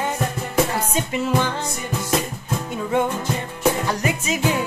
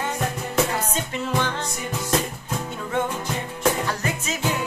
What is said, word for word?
I'm sipping wine in a row. I lick to get